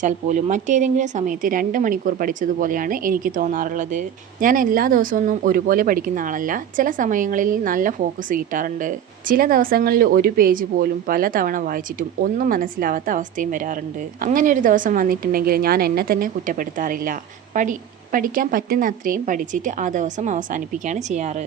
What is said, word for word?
ാൽ പോലും മറ്റേതെങ്കിലും സമയത്ത് രണ്ട് മണിക്കൂർ പഠിച്ചതുപോലെയാണ് എനിക്ക് തോന്നാറുള്ളത്. ഞാൻ എല്ലാ ദിവസവും ഒരുപോലെ പഠിക്കുന്ന ആളല്ല. ചില സമയങ്ങളിൽ നല്ല ഫോക്കസ് കിട്ടാറുണ്ട്. ചില ദിവസങ്ങളിൽ ഒരു പേജ് പോലും പല തവണ വായിച്ചിട്ടും ഒന്നും മനസ്സിലാവാത്ത അവസ്ഥയും വരാറുണ്ട്. അങ്ങനെ ഒരു ദിവസം വന്നിട്ടുണ്ടെങ്കിൽ ഞാൻ എന്നെ തന്നെ കുറ്റപ്പെടുത്താറില്ല. പഠി പഠിക്കാൻ പറ്റുന്ന അത്രയും പഠിച്ചിട്ട് ആ ദിവസം അവസാനിപ്പിക്കുകയാണ് ചെയ്യാറ്.